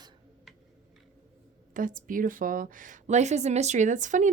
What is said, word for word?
That's beautiful. Life is a mystery. That's funny